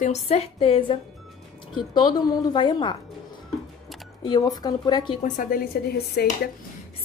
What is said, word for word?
Tenho certeza que todo mundo vai amar. E eu vou ficando por aqui com essa delícia de receita.